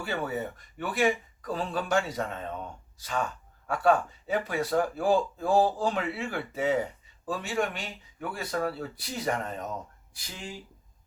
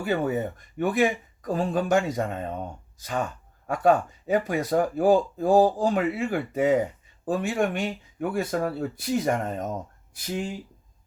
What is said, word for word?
이게 뭐예요? 요게 검은 건반이잖아요. 사. 아까 F에서 요, 요 음을 읽을 때 음 이름이 여기서는 요 지잖아요. 지,